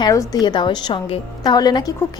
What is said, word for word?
ঢ্যাঁড়স দিয়ে দাও এর সঙ্গে, তাহলে নাকি খুব